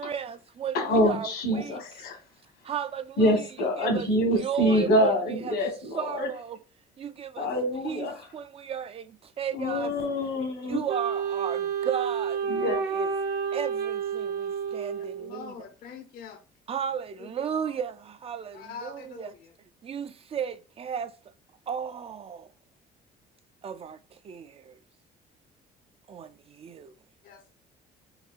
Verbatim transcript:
rest when we oh, are Jesus. weak. Hallelujah. Yes, God. You, you see, God. Yes, Lord. You give us Hallelujah. peace when we are in chaos. Mm. You are our God who yes. is everything we stand in need. Lord, thank you. Hallelujah. Hallelujah. Hallelujah. You said cast all of our cares on you. Yes.